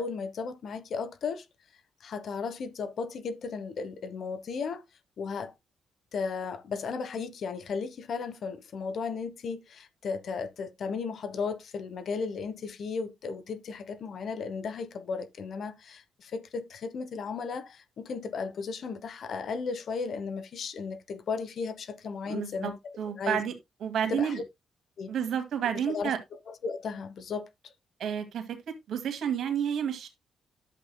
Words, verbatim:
أول ما يتضبط معاكِ أكتر، هتعرفي تضبّطي جدًا ال ال المواضيع وهت بس أنا باحييكِ يعني خلّيكِ فعلًا في في موضوع إن أنتِ ت ت ت تعملي محاضرات في المجال اللي أنتِ فيه وت وتدّي حاجات معيّنة، لإن ده هيكبّرِك، إنّما فكرة خدمة العُملا ممكن تبقى الposition بتاعها أقل شوية، لإن ما فيش إنِّك تكبري فيها بشكل معيّن زي ما أنتِ بالضبط، عايزة، وبعدي وبعدين بتبقى حاجة ال بالضبط، ومش وبعدين هتعرفي ك تضبّطي وقتها، بالضبط. آآ كفكرة position يعني هي مش